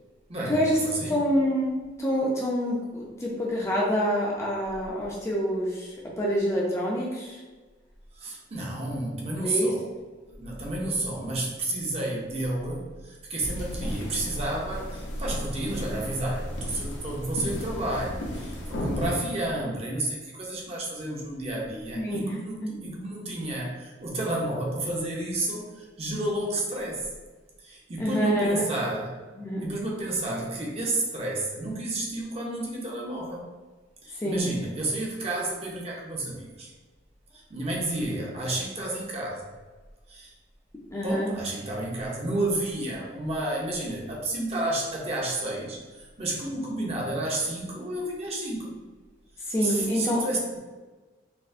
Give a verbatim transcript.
Tu Bem, és sim. tão, tão, tão tipo agarrada a- a- aos teus aparelhos eletrónicos? Não, também não É isso? sou. Não, também não sou, mas precisei dele, fiquei sem bateria, precisava para as rotinas, olha, avisar, estou vou sair de trabalho, vou comprar fiambre e não sei que coisas que nós fazemos no dia a dia, e Sim. como não, ti- e como não tinha o telemóvel para fazer isso, gerou logo stress. E pôs-me a Ah, pensar, e pôs-me a pensar que esse stress nunca existiu quando não tinha telemóvel. sim. Imagina, eu saía de casa para ir brincar com meus amigos. Minha mãe dizia, às cinco estás em casa. Ponto, Aham. acho que estava em casa. Não havia uma. Imagina, apetecia-me estar às- até às seis, mas como combinado era às cinco, eu vinha às cinco. Se, Sim. se me Então, tivesse.